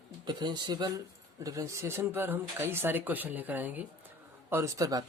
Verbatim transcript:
differentiable differentiation पर हम कई सारे क्वेश्चन लेकर आएंगे और उस पर बात